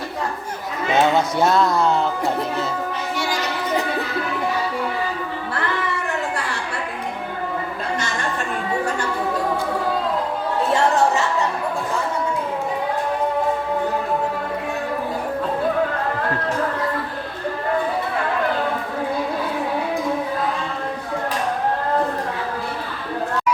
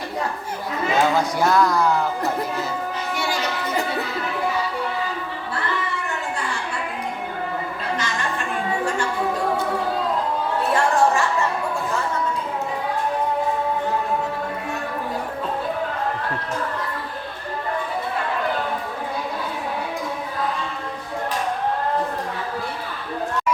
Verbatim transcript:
Bawa siapa ini? Marah lo kapan ini? Gak marah kan ibu kan aku. Iya orang kan aku berdoa sama nih.